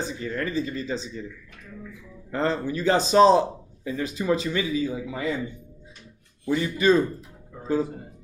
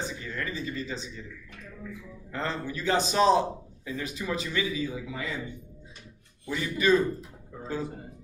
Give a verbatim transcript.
desiccated. Anything can be desiccated. Uh, when you got salt and there's too much humidity, like Miami, what do you do?